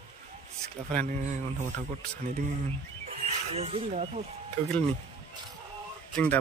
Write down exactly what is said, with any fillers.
सिख्लाफोरानो मोनथाम मोनथाम गथ' सानै दङ थेवबो गेलेनि जों दा